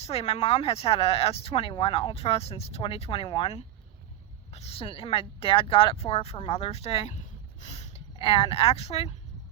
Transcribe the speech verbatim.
Actually, my mom has had a S twenty-one Ultra since twenty twenty-one. Since my dad got it for her for Mother's Day. And actually,